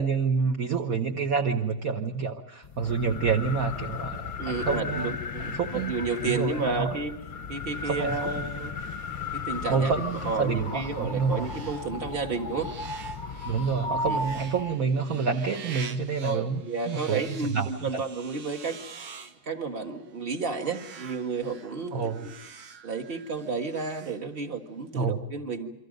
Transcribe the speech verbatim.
Nhưng ví dụ về những cái gia đình mà, kiểu như kiểu, mặc dù nhiều tiền nhưng mà, kiểu, ờ, lại Ừm, à, đúng, không đúng. hạnh phúc Mặc ấy. dù nhiều Đúng tiền nhưng rồi, mà họ cái cái cái không cái, hạnh a, phúc. cái tình trạng Mâu gia thuẫn, đình của họ, gia đình nhiều của khi họ họ lại đúng có rồi. những cái mâu thuẫn trong gia đình, đúng không? Đúng rồi, họ không được Ừm. hạnh phúc như mình, nó không được gắn kết như mình, cho nên là Rồi, đúng, thì, à, một tôi số thấy, trường ừm, hợp mình là hoàn thật. toàn đồng ý với cách cách mà bạn lý giải nhá. Nhiều người họ cũng tự Ồ. lấy cái câu đấy ra để đôi khi họ cũng tự động Ồ. viên mình.